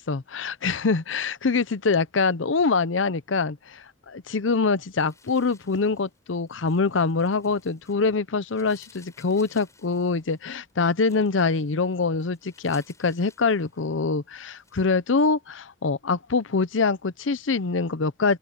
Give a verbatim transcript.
어. 그게 진짜 약간 너무 많이 하니까 지금은 진짜 악보를 보는 것도 가물가물하거든. 도레미파솔라시도 이제 겨우 찾고 이제 낮은 음자리 이런 거는 솔직히 아직까지 헷갈리고 그래도 어 악보 보지 않고 칠 수 있는 거 몇 가지